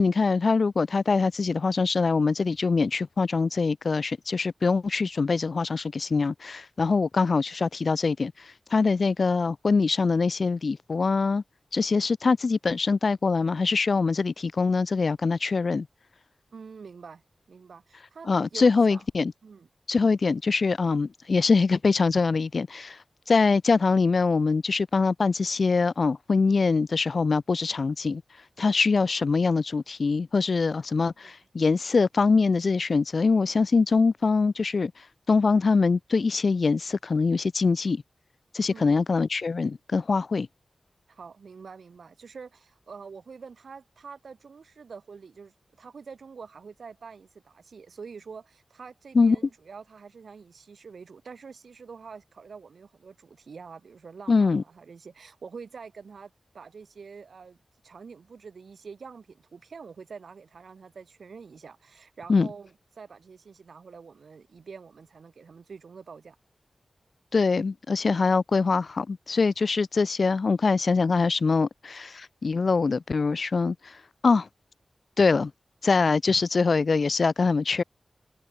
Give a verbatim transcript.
你看他如果他带他自己的化妆师来，我们这里就免去化妆这一个选，就是不用去准备这个化妆师给新娘。然后我刚好就是要提到这一点，他的这个婚礼上的那些礼服啊，这些是他自己本身带过来吗？还是需要我们这里提供呢？这个也要跟他确认。嗯，明白明白。他呃，最后一有讲，点，嗯最后一点就是，嗯，也是一个非常重要的一点，在教堂里面，我们就是帮他办这些嗯婚宴的时候，我们要布置场景，他需要什么样的主题，或是呃什么颜色方面的这些选择，因为我相信中方就是东方，他们对一些颜色可能有一些禁忌，这些可能要嗯。跟他们确认，跟花卉。好，明白明白，就是呃，我会问他他的中式的婚礼，就是他会在中国还会再办一次答谢，所以说他这边嗯主要他还是想以西式为主，但是西式的话，考虑到我们有很多主题啊，比如说浪漫嗯啊，还有这些，我会再跟他把这些呃场景布置的一些样品图片，我会再拿给他，让他再确认一下，然嗯。后再把这些信息拿回来，我们以便我们才能给他们最终的报价。对，而且还要规划好，所以就是这些，我看想想看还有什么遗漏的，比如说，哦，对了，再来就是最后一个，也是要跟他们确认。